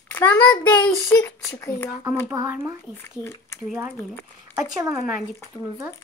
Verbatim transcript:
Bana değişik çıkıyor. Ama bağırma, eski duyar gelir. Açalım hemencik kutumuzu.